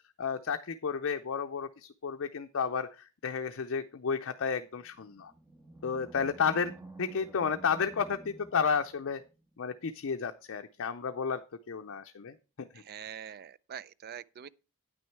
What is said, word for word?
আ চাকরি করবে, বড়, বড় কিছু করবে কিন্তু আবার দেখা গেছে যে বই খাতায় একদম শূন্য। তো তাইলে তাদের থেকেই তো মানে তাদের কথাতেই তো তারা আসলে মানে পিছিয়ে যাচ্ছে আরকি। আমরা বলার তো কেউ না আসলে। হ্যাঁ, না এটা একদমই